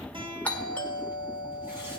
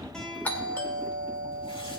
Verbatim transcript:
(no speech)